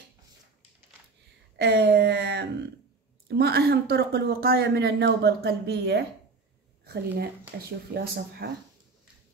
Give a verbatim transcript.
ما أهم طرق الوقاية من النوبة القلبية؟ خلينا أشوف يا صفحة.